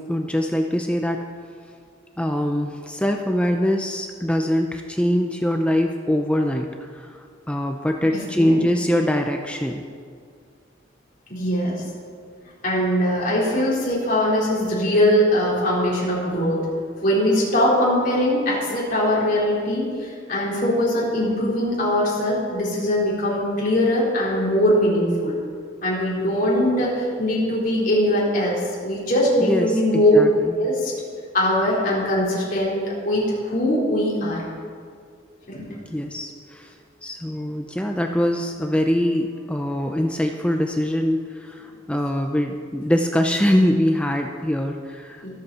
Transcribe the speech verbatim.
I would just like to say that um, self-awareness doesn't change your life overnight, uh, but it changes your direction. Yes, and uh, I feel self awareness is the real uh, foundation of growth. When we stop comparing, accept our reality, and focus on improving ourselves, decisions become clearer and more meaningful. And we don't uh, need to be anyone else. We just need to be Yes, more exactly. honest, aware, and consistent with who we are. Right? Yes. So, yeah, that was a very uh, insightful decision, uh, with discussion we had here.